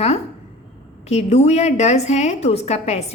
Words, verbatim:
कि डू या डज है तो उसका पैसिव